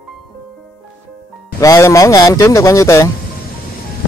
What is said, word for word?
Rồi mỗi ngày anh kiếm được bao nhiêu tiền?